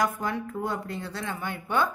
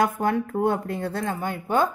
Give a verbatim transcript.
of one true அப்படிங்கறத நம்ம இப்போ